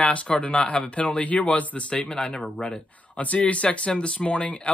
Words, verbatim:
NASCAR did not have a penalty. Here was the statement. I never read it. On SiriusXM this morning,